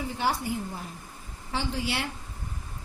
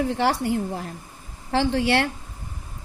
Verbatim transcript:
विकास नहीं हुआ है, परंतु यह